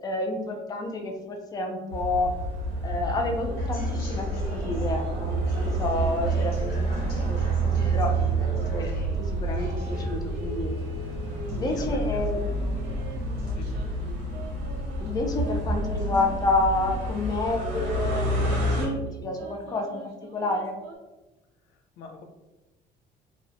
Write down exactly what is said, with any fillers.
eh, importante che forse è un po'... eh, avevo tantissime attese, non so, c'era così, però è sicuramente piaciuto. Quindi. Invece, eh, invece per quanto riguarda commedie, ti piace qualcosa in particolare? Ma